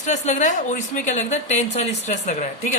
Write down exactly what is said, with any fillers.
Stress लग रहा है और इसमें क्या लग रहा है, टेंसाइल स्ट्रेस लग रहा है, ठीक है।